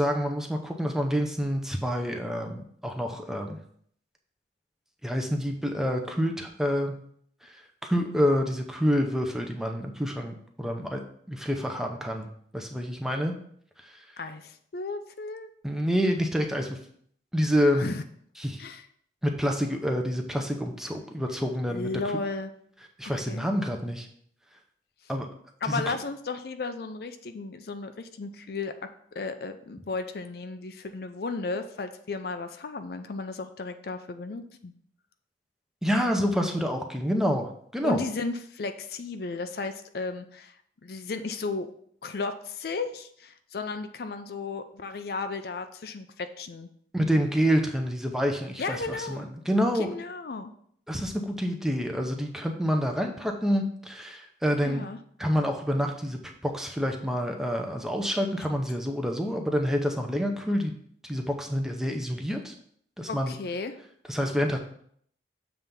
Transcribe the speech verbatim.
sagen, man muss mal gucken, dass man wenigstens zwei ähm, auch noch, ähm, wie heißen die, Bl- äh, kühlt, äh, kühl, äh, diese Kühlwürfel, die man im Kühlschrank oder im Ei- Gefrierfach haben kann. Weißt du, was ich meine? Eiswürfel? Nee, nicht direkt Eiswürfel. Diese mit Plastik, äh, diese Plastik überzogenen mit der Kühl. Lol. Ich weiß den Okay. Namen gerade nicht. Aber Aber diese, lass uns doch lieber so einen richtigen, so einen richtigen Kühlbeutel äh, äh, Beutel nehmen, wie für eine Wunde, falls wir mal was haben. Dann kann man das auch direkt dafür benutzen. ja, sowas würde auch gehen. Genau, Und die genau. sind flexibel. Das heißt, ähm, die sind nicht so klotzig, sondern die kann man so variabel dazwischen quetschen. Mit dem Gel drin, diese weichen, ich Ja, weiß, was du genau. meinst. Genau, Genau. das ist eine gute Idee. Also die könnte man da reinpacken. Äh, dann Ja. kann man auch über Nacht diese Box vielleicht mal äh, also ausschalten, kann man sie ja so oder so, aber dann hält das noch länger kühl. Die, diese Boxen sind ja sehr isoliert, dass man, Okay. das heißt, während der